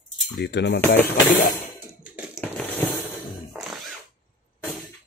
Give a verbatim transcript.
Dito naman tayo sa kabila.